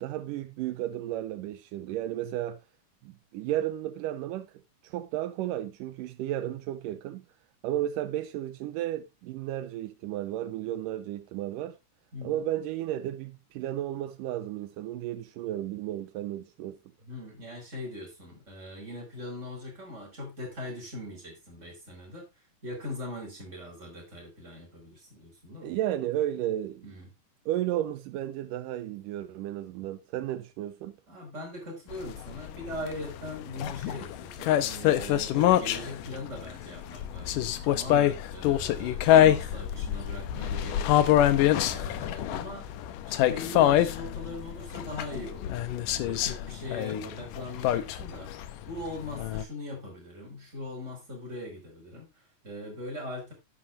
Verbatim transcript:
Daha büyük büyük adımlarla beş yıl. Yani mesela yarınını planlamak çok daha kolay. Çünkü işte yarın çok yakın. Ama mesela beş yıl içinde binlerce ihtimal var, milyonlarca ihtimal var. Hı hı. Ama bence yine de bir planı olması lazım insanın diye düşünüyorum. Bilmiyorum, sen ne düşünüyorsun? Hı, yani şey diyorsun, e, yine planın olacak ama çok detay düşünmeyeceksin beş senede. Yakın zaman için biraz daha detaylı plan yapabilirsin diyorsun, değil mi? Yani öyle Hı. öyle olması bence daha iyi diyorum en azından. Sen ne düşünüyorsun? Ha, ben de katılıyorum sana. Bir de ayrıyetten yine şey Okay, ekleyeceğim. it's the Hani thirty-first of March. gelecek planı da bence yapmak This lazım. is West Tamam, Bay, Dorset, U K. nasıl akışına bırakmanı Harbour gerekiyor. ambience. Ama Take belli five. başlı notaların olursa daha iyi olur. And this Hani is tek bir a şeye boat. odaklanmaktansa da bu olmazsa Uh, şunu yapabilirim, şu olmazsa buraya gidebilirim. Ee, böyle alternatif